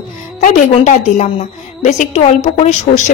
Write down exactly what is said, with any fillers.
তাই বেগুনটা আর দিলাম না। বেশ একটু অল্প করে সর্ষে